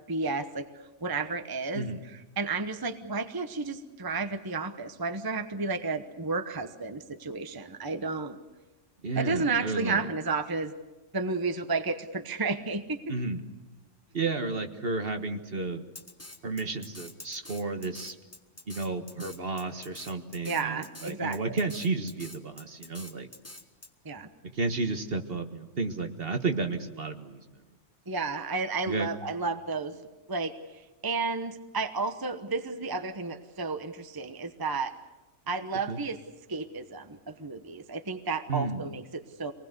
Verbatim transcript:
B S, like, whatever it is, Mhm. and I'm just like, "Why can't she just thrive at the office? Why does there have to be, like, a work husband situation?" I don't that doesn't Yeah, or actually happen like as often as the movies would like it to portray. Mhm. Yeah, or like her having to permissions to score this, you know, her boss or something, and Yeah, it's like, "Oh, why can't exactly. she just be the boss?" You know, like Yeah. "Why can't she just step up?" You know, things like that. I think that makes a lot of movies better. Yeah, I I Okay. love I love those, like and I also this is the other thing that's so interesting is that I love Okay. the escapism of movies. I think that also Mm. makes it so